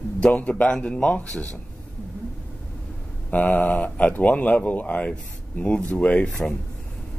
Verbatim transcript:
don't abandon Marxism. Mm-hmm. uh, at one level, I've moved away from